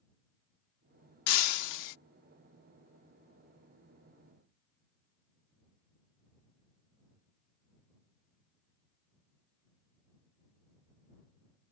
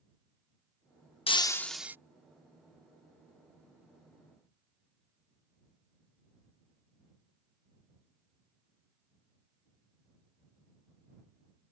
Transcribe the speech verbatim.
(no speech)